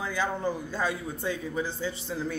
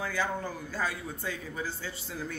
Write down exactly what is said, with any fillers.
I don't know how you would take it, but it's interesting to me.